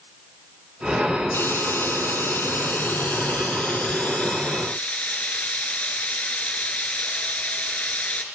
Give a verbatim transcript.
(no speech)